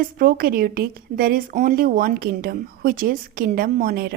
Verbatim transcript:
is prokaryotic, there is only one kingdom, which is kingdom Monera.